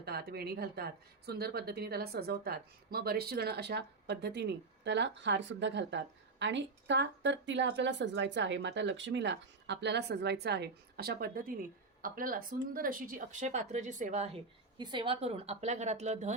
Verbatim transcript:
घालतात, वेणी घालतात, सुंदर पद्धतीने त्याला सजवतात. मग बरेचसे जण अशा पद्धतीने त्याला हारसुद्धा घालतात. आणि का तर तिला आपल्याला सजवायचं आहे, माता लक्ष्मीला आपल्याला सजवायचं आहे. अशा पद्धतीने आपल्याला सुंदर अशी जी अक्षय पात्र जी सेवा आहे ही सेवा करून आपल्या घरातलं धन